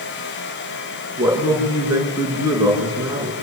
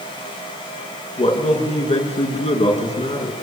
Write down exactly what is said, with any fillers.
What will he eventually do about this matter?